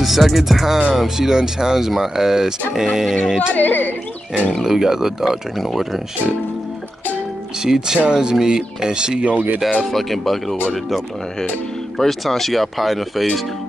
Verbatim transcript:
The second time she done challenged my ass, and and we got a little dog drinking the water and shit. She challenged me and she gonna get that fucking bucket of water dumped on her head. First time she got pie in the face.